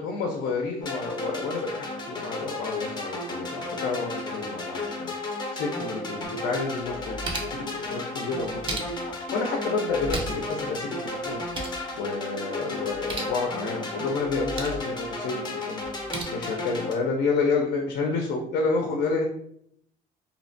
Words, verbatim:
هم صغيرين وانا بحكي على بعض بتعرف سكن بتعامل وانا حتى ببدا لنفسي بفتره اسئله وبقعد معاهم والله ما مش عارف مش هتكلم يلا يلا مش هنلبسه يلا نخرج يلا